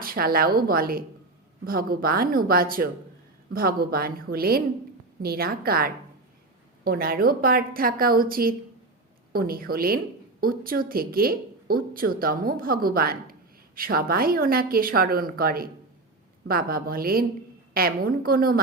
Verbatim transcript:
পাঠশালাও বলে। ভগবান উবাচ, ভগবান হলেন নিরাকার, ওনারও পাঠ থাকা উচিত। উনি হলেন উচ্চ থেকে উচ্চতম ভগবান, সবাই ওনাকে স্মরণ করে। বাবা বলেন, এমন কোনো